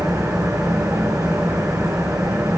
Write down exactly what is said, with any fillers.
(no speech)